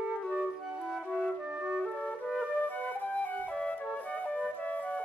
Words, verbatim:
(no speech)